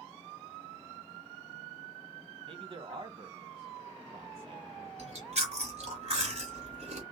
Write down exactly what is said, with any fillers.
Maybe there are burglars.